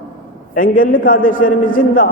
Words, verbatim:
engelli kardeşlerimizin ve